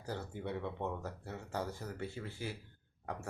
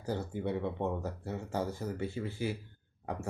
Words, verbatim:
doctor হতে পারে বা বড় ডাক্তার হতে, তাদের সাথে বেশি বেশি আপনার